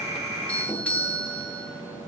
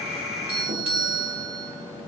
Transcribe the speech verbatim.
(no speech)